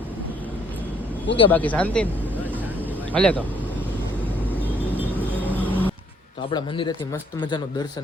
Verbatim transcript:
શું કે બાકી શાંતિ હાલે તો તો આપણા મંદિરેથી મસ્ત મજાનું દર્શન